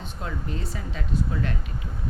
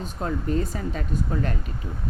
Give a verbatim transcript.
is called base and that is called altitude.